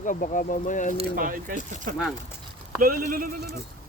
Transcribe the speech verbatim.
Baka mamaya ano yun. Kain kayo. Mang. Lolo, lolo, lolo, lolo.